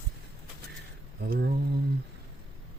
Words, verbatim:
Another one.